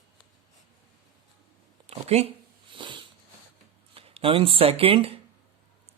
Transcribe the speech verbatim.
Okay. Now in second,